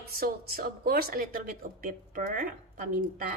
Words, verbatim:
salt. So, of course, a little bit of pepper, paminta.